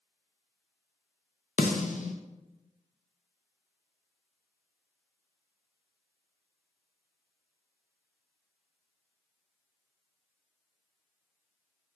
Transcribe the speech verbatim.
(no speech)